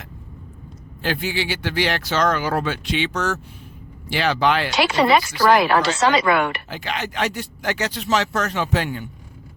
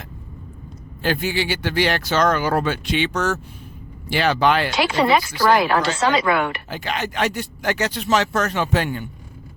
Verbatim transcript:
if you can get the V X R a little bit cheaper, yeah, buy it. Take the next right onto Summit Road. Like I, I just, like that's just my personal opinion.